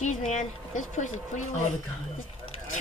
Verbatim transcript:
Jeez, man, this place is pretty lit. Oh, the